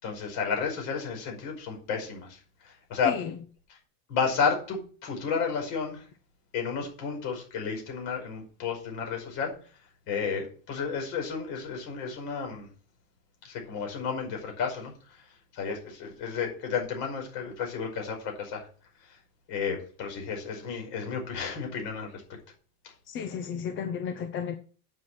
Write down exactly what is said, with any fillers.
Entonces, o sea, las redes sociales en ese sentido pues, son pésimas. O sea, Sí, basar tu futura relación en unos puntos que leíste en, una- en un post de una red social, eh, pues es, es, un- es, es un- es una, mm, sé, como es un omen de fracaso, ¿no? O sea, ya es, es- es de, de antemano es ca- casi seguro que vas a fracasar. Eh, pero sí, es, es mi, es mi, opi- mi opinión al respecto. sí, sí, sí, sí, te entiendo exactamente.